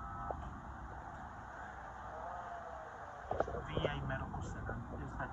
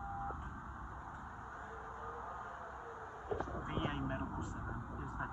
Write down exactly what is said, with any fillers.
V A Medical Center is that